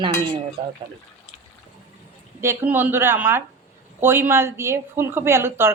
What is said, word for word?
নামিয়ে নেবো তরকারি। দেখুন বন্ধুরা, আমার কই মাছ দিয়ে ফুলকপি আলুর তরকারি